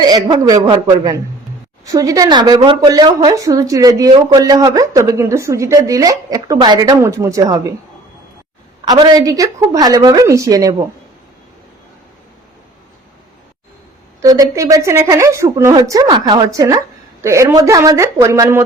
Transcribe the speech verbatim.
এক ভাগ ব্যবহার করবেন। সুজিটা না ব্যবহার করলেও হয়, শুধু চিড়ে দিয়েও করলে হবে, তবে কিন্তু সুজিটা দিলে একটু বাইরেটা মুচমুচে হবে। আবার এটিকে খুব ভালোভাবে মিশিয়ে নেব। তো দেখতেই পাচ্ছেন এখানে শুকনো হচ্ছে, মাখা হচ্ছে না। তো এর মধ্যে আমাদের পরিমাণ